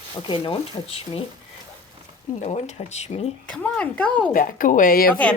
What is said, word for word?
Okay, no one touch me. No one touch me. Come on, go. Back away. Okay.